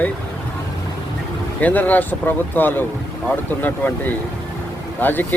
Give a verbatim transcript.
కేంద్ర రాష్ట్ర ప్రభుత్వాలు ఆడుతున్నటువంటి రాజకీయ